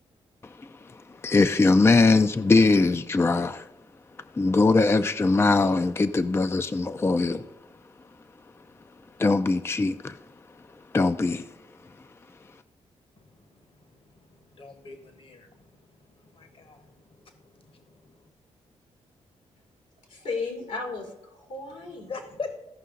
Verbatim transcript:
If your man's beard is dry, go the extra mile and get the brother some oil. Don't be cheap. Don't be. Don't be Lanier. Oh my God. See, I was quiet.